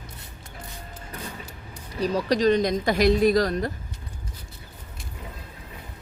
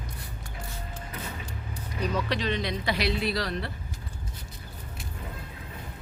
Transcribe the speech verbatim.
ఈ మొక్క చూడండి ఎంత హెల్దీగా ఉందో.